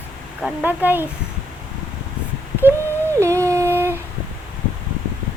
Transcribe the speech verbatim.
കണ്ട guys skill